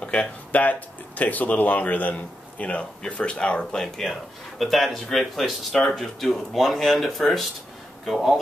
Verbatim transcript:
Okay, that takes a little longer than, you know, your first hour playing piano. But that is a great place to start. Just do it with one hand at first. Go all the